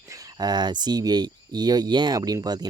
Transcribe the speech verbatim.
CBI ஏன் அப்படின்னு பார்த்தீங்கன்னா